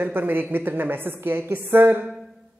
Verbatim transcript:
पर मेरे एक मित्र ने मैसेज किया है कि सर